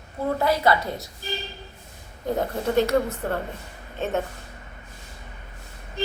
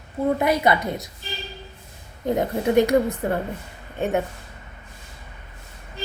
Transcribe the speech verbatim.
পুরোটাই কাঠের। এই দেখো, এটা দেখলে বুঝতে পারবে। এই দেখো